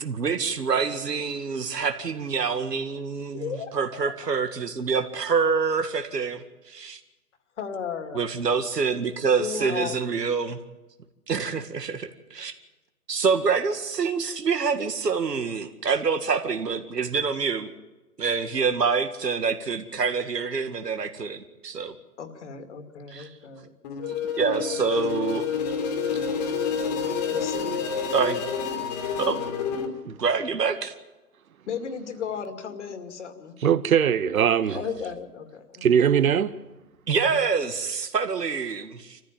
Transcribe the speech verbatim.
Rich risings, happy meowing, purr purr purr. Today's gonna be a perfect day Her. with no sin because sin Yeah. isn't real. So Greg seems to be having some. I don't know what's happening, but he's been on mute, and he had mic'd, and I could kind of hear him, and then I couldn't. So Okay, okay, okay. yeah, so Let's see. I. Oh, Greg, you back? Maybe need to go out and come in or something. Okay, Oh, um, I got it. Okay. can you hear me now? Yes, finally.